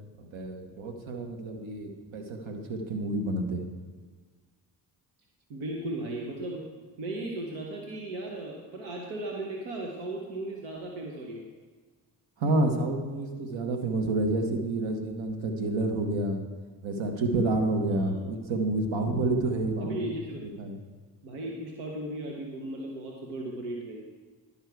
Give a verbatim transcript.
होता है, बहुत सारा मतलब ये पैसा खर्च करके मूवी बनाते हैं। बिल्कुल भाई, मतलब मैं यही सोच रहा था कि यार, पर आजकल आपने देखा साउथ मूवीज ज़्यादा फेमस हो रही है। हाँ, साउथ मूवीज तो ज़्यादा फेमस हो रहा है, जैसे कि रजनीकांत का जेलर हो गया, वैसा ट्रिपल आर हो गया, इन सब मूवीज, बाहुबली तो है ही, अभी बाहुबली जैसे तो देखा है। भाई पुष्पा टू भी अभी ब- मतलब बहुत सुपर डुपर हिट गई।